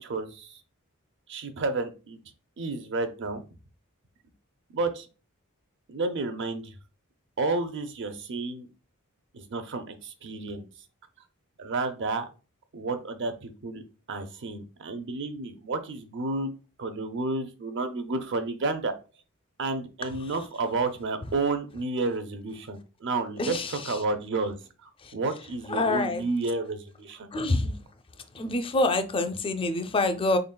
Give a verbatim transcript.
it was cheaper than it is right now. But let me remind you, all this you're saying is not from experience, rather what other people are saying. And believe me, what is good for the goose will not be good for the gander. And enough about my own New Year resolution. Now let's talk about yours. What is your All own right. New Year resolution? Before I continue, before I go